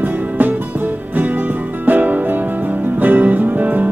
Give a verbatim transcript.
(no speech)